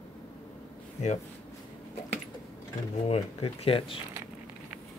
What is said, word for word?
Yep. Good boy. Good catch.